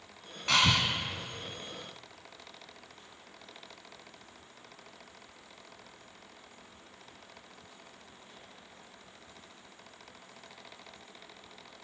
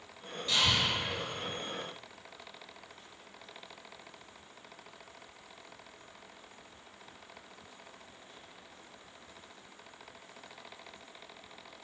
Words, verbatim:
(no speech)